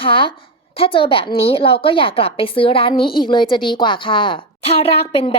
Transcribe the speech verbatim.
คะถ้าเจอแบบนี้เราก็อย่ากลับไปซื้อร้านนี้อีกเลยจะดีกว่าค่ะถ้ารากเป็นแบบ